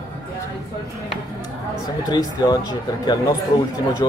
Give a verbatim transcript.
Siamo tristi oggi perché al nostro ultimo giorno